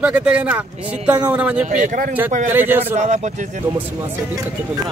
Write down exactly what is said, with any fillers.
సిద్ధంగా ఉన్నామని చెప్పి తెలియజేస్తున్నాం.